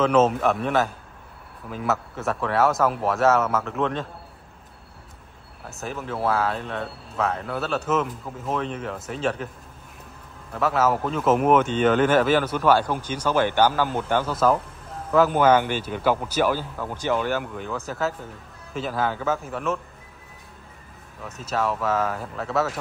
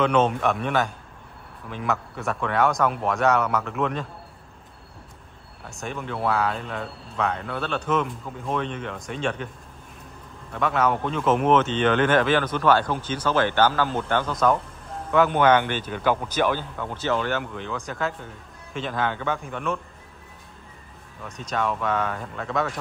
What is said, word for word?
Nồm ẩm như này, mình mặc giặt quần áo xong bỏ ra là mặc được luôn nhé. Sấy bằng điều hòa nên là vải nó rất là thơm, không bị hôi như kiểu sấy Nhật kia. Bác nào mà có nhu cầu mua thì liên hệ với em số điện thoại không chín sáu bảy tám năm một tám sáu sáu. Các bác mua hàng thì chỉ cần cọc một triệu nhé, cọc một triệu thì em gửi qua xe khách, khi nhận hàng các bác thanh toán nốt. Rồi, xin chào và hẹn gặp lại các bác ở trong